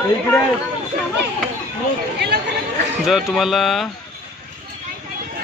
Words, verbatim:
जर तुम्हाला